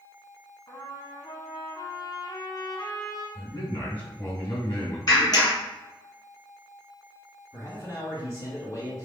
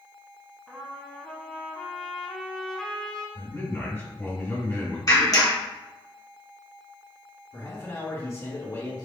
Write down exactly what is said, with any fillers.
At midnight, while the young man was... For half an hour, he sent it away into